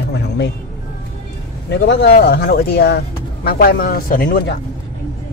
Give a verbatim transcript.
không phải hàng mềm. Nếu các bác ở Hà Nội thì mang qua em sửa đến luôn cho ạ.